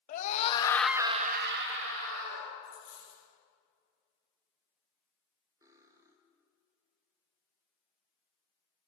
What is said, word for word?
(no speech)